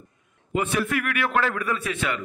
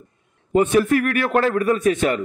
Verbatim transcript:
ఓ selfie video కూడా విడుదల చేశారు.